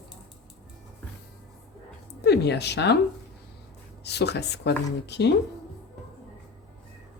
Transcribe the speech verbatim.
Wymieszam suche składniki.